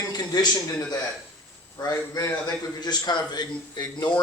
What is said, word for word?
conditioned into that, right? I think we've just kind of ignored